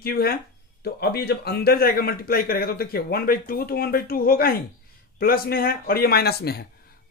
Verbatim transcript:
Q है, तो अब ये जब अंदर जाएगा मल्टीप्लाई करेगा तो देखिए वन बाई टू तो वन बाई टू होगा ही, प्लस में है और ये माइनस में है,